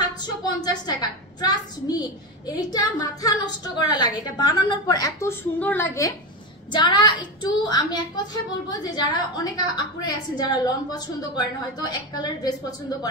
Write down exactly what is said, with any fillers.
সাতশো পঞ্চাশ টাকা। ট্রাস্ট মি, এইটা মাথা নষ্ট করা লাগে, এটা বানানোর পর এত সুন্দর লাগে। যারা একটু, আমি এক কথায় বলবো যে যারা অনেক আপুরাই আছেন যারা লং পছন্দ করেন, হয়তো এক কালার ড্রেস পছন্দ করেন,